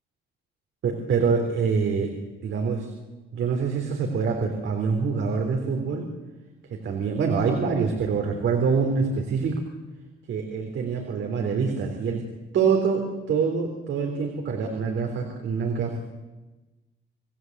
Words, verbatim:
Pe- Pero, eh, digamos, yo no sé si esto se pudiera, pero había un jugador de fútbol que también, bueno, hay varios, pero recuerdo un específico que él tenía problemas de vistas y él todo, todo, todo el tiempo cargaba unas gafas, unas gafas